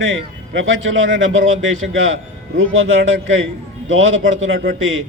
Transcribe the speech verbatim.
ప్రపంచంలోనే number one దేశంగా రూపొందడానికి దోహదపడుతున్నటువంటి